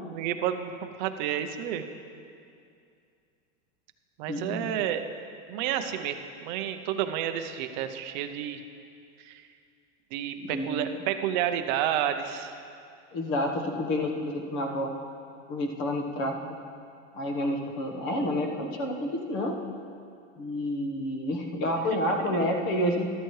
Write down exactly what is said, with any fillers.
Ninguém pode bater, é isso mesmo. Mas é. Mãe é assim mesmo. Mãe, toda mãe é desse jeito, é cheia de, de peculiar, peculiaridades. Exato, eu fico vendo, por exemplo, minha avó, o jeito que ela me trata. Aí minha mãe fica falando, é, na minha época não tinha nada disso, não. E eu apanhava na época e hoje